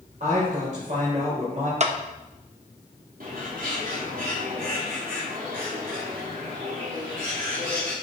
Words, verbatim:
I've got to find out what my...